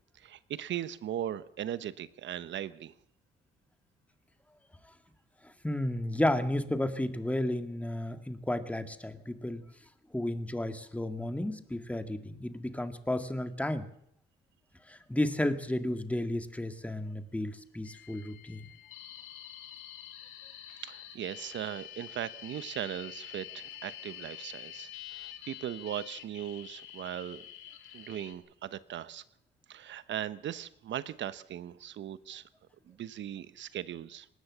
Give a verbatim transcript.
It feels more energetic and lively. Hmm, yeah, newspaper fit well in uh, in quiet lifestyle. People who enjoy slow mornings prefer reading. It becomes personal time. This helps reduce daily stress and builds peaceful routine. Yes, uh, in fact, news channels fit active lifestyles. People watch news while doing other tasks, and this multitasking suits busy schedules.